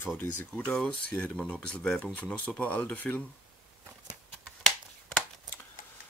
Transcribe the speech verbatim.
D V D sieht gut aus. Hier hätte man noch ein bisschen Werbung von noch so ein paar alten Filmen.